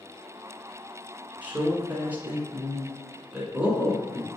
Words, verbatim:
Zo vast ik nu. Oh, oh.